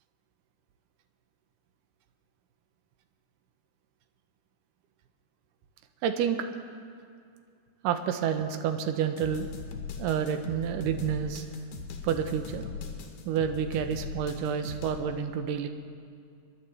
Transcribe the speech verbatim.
I think after silence comes a gentle uh, readin- readiness for the future, where we carry small joys forward into daily.